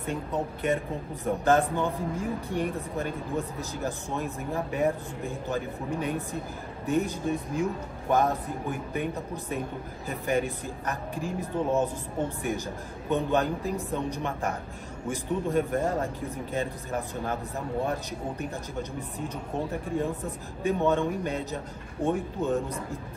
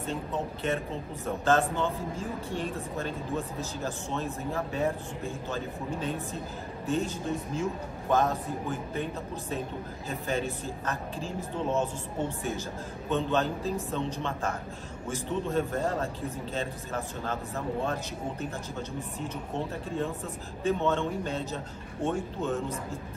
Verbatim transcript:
sem qualquer conclusão. Das nove mil quinhentas e quarenta e duas investigações em aberto no território fluminense, desde dois mil, quase oitenta por cento refere-se a crimes dolosos, ou seja, quando há intenção de matar. O estudo revela que os inquéritos relacionados à morte ou tentativa de homicídio contra crianças demoram, em média, oito anos e